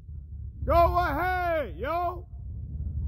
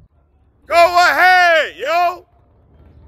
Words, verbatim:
Go ahead, yo.